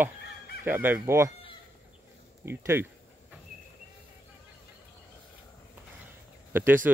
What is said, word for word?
Good job, baby boy. You too. But this is